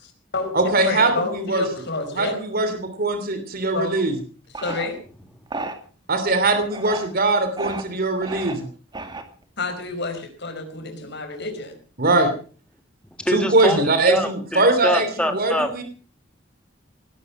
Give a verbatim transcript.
Okay, how do we worship? How do we worship according to, to your religion? Sorry? I said, how do we worship God according to your religion? How do we worship God according to my religion? Right. Two questions. I asked you, first I asked you, where do we...